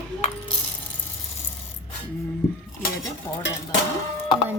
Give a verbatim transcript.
Hmm, yine de pardon da.